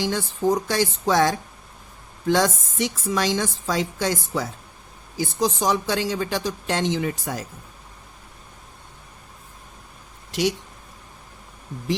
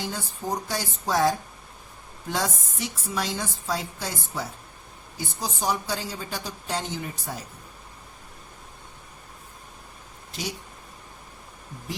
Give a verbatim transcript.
Minus four का square plus six minus five का square, इसको सॉल्व करेंगे बेटा तो टेन यूनिट्स आएगा। ठीक,